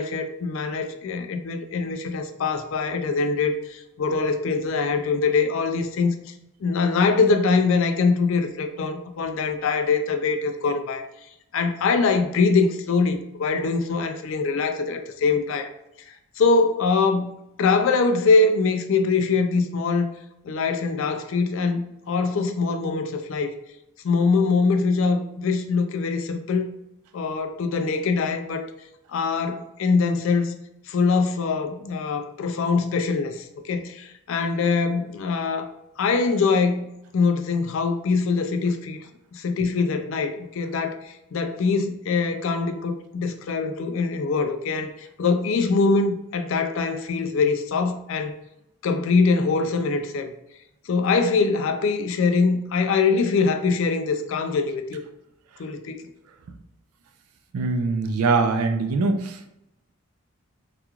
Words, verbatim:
it managed, uh, in, which- in which it has passed by, it has ended, what all experiences I had during the day, all these things. N- Night is the time when I can truly reflect on upon the entire day, the way it has gone by. And I like breathing slowly while doing so and feeling relaxed at the same time. So, uh, travel, I would say, makes me appreciate the small lights and dark streets and also small moments of life. Small mo- moments which are which look very simple uh, to the naked eye, but are in themselves full of uh, uh, profound specialness. Okay, and um uh, I enjoy noticing how peaceful the city streets city feels at night. Okay, that that peace uh, can't be put described into in, in words. Okay, and because each moment at that time feels very soft and complete and wholesome in itself. So I feel happy sharing. I, I really feel happy sharing this calm journey with you. Truly speaking. Mm, yeah, and you know,